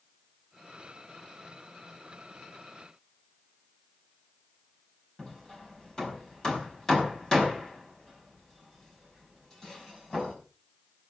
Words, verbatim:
(no speech)